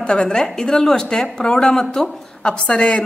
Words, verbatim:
ಅಂದರೆ ಇದರಲ್ಲೂ ಅಷ್ಟೇ ಪ್ರೌಢ ಮತ್ತು ಅಪ್ಸರೆ